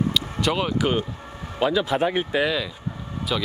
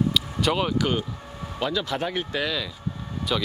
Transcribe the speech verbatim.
저거 그 완전 바닥일 때